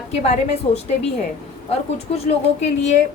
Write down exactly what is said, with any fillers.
के बारे में सोचते भी है और कुछ कुछ लोगों के लिए